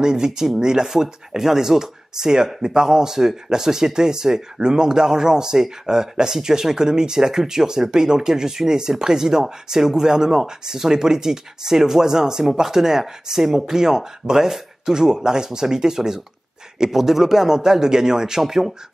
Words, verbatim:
On est une victime, mais la faute, elle vient des autres. C'est euh, mes parents, c'est la société, c'est le manque d'argent, c'est euh, la situation économique, c'est la culture, c'est le pays dans lequel je suis né, c'est le président, c'est le gouvernement, ce sont les politiques, c'est le voisin, c'est mon partenaire, c'est mon client. Bref, toujours la responsabilité sur les autres. Et pour développer un mental de gagnant et de champion,